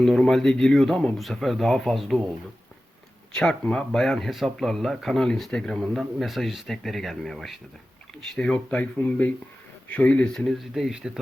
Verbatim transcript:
Normalde geliyordu ama bu sefer daha fazla oldu. Çakma bayan hesaplarla kanal Instagram'ından mesaj istekleri gelmeye başladı. İşte yok Tayfun Bey şöylesiniz de işte